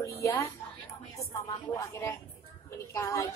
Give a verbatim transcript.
kuliah, terus mamaku akhirnya menikah lagi.